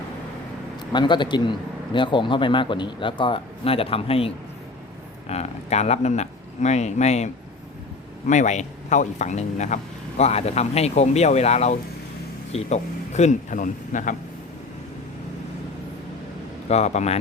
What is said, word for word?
มันก็จะกินเนื้อโครงเข้าไปมากกว่านี้แล้วก็น่าจะทำให้การรับน้ำหนักไม่ไม่ไม่ไหวเท่าอีกฝั่งหนึ่งนะครับก็อาจจะทำให้โครงเบี้ยวเวลาเราขี่ตกขึ้นถนนนะครับก็ประมาณ